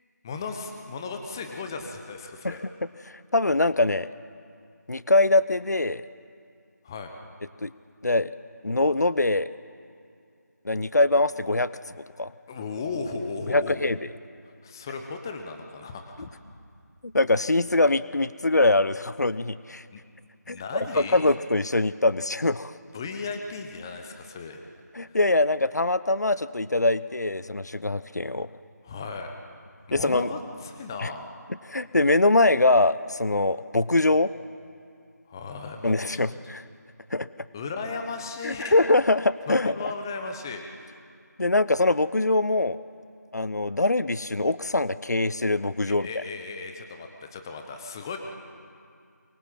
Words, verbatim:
ものすものがついゴージャスじゃないですか、それ。多分なんかね、にかい建てで、はい。えっと、で、の延べにかいぶん合わせてごひゃくつぼとか、おごひゃく平米。それホテルなのかな。なんか寝室が 3, 3つぐらいあるところに家族と一緒に行ったんですけどブイアイピー じゃないですかそれ。いやいや、なんかたまたまちょっといただいて、その宿泊券を。はい。でそので目の前がその牧場なんですよ。羨ましい。羨ましい。でなんかその牧場もあのダルビッシュの奥さんが経営してる牧場みたいな。えー、ちょっと待ってちょっと待って、すごい